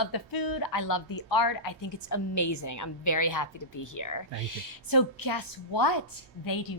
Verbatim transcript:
love the food. I love the art. I think it's amazing. I'm very happy to be here. Thank you. So guess what? They do